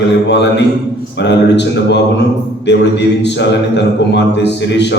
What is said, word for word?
ఇవ్వాలని మరి అల్లుడి చిన్న బాబును దేవుడు దీవించాలని తన కుమార్తె శిరీష